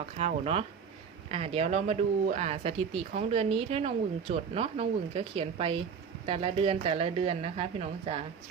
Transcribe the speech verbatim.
เข้าเนาะอ่าเดี๋ยวเรามาดูอ่าสถิติของเดือนนี้ที่น้องหวึงจดเนาะน้องหวึงก็เขียนไปแต่ละเดือนแต่ละเดือนนะคะพี่น้องจ๋า